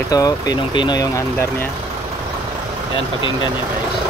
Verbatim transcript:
Ito, pinong-pino yung andar niya. Yan, pakinggan niya guys.